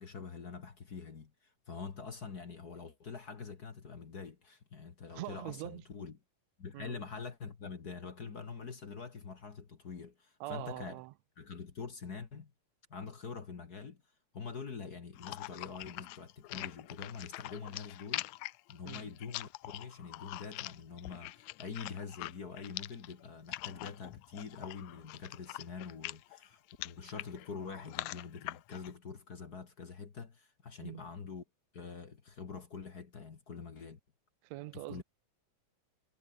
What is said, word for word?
شبه اللي انا بحكي فيها دي. فهو انت اصلا يعني هو لو طلع حاجه زي كده انت تبقى متضايق. يعني انت لو اه طلع اصلا بالظبط. تول بتحل مم. محلك انت تبقى متضايق. انا بتكلم بقى ان هم لسه دلوقتي في مرحله التطوير. اه فانت اه ك... اه كدكتور سنان عندك خبره في المجال. هم دول اللي يعني الناس بتوع الاي اي، الناس بتوع التكنولوجي وكده، هم هيستخدموا الناس دول ان هم يدوهم انفورميشن، يدوهم داتا عن ان هم اي جهاز زي دي او اي موديل بيبقى محتاج داتا كتير قوي من دكاتره السنان. و... ومش شرط دكتور واحد يديهم الداتا دي، كذا دكتور في كذا بلد في كذا حته عشان يبقى عنده آه، خبره في كل حته، يعني في كل مجال. فهمت في كل قصدك.